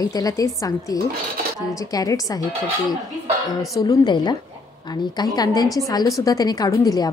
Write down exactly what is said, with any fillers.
त्याला तेच सांगते की जे कॅरेट्स आहेत तर ते सोलून द्यायला आणि काही कांद्यांची सालं सुद्धा त्याने काढून दिली